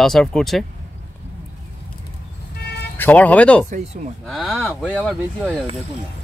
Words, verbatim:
serve করছে সবার হবে তো সেই সময় না হয়ে আবার বেশি হয়ে যাবে দেখুন না